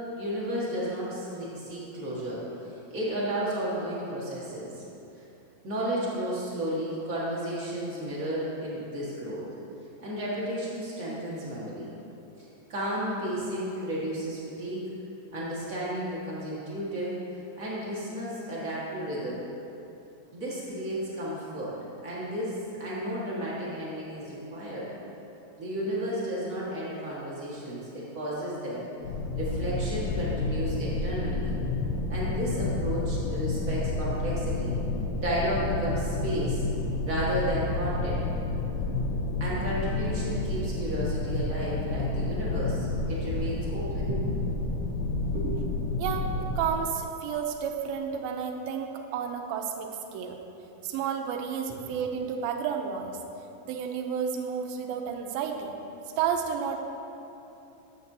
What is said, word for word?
universe does not se- seek closure, it allows ongoing processes. Knowledge grows slowly, conversations mirror in this growth, and repetition strengthens memory. Calm pacing reduces fatigue, understanding becomes intuitive, and listeners adapt to rhythm. This creates comfort, and this and no dramatic ending is required. The universe does not end conversations, it pauses them. Reflection continues internally, and this approach respects complexity. Dialogue becomes space rather than content, and contemplation keeps curiosity alive like the universe. It remains open. Yeah, calms feels different when I think on a cosmic scale. Small worries fade into background noise. The universe moves without anxiety. Stars do not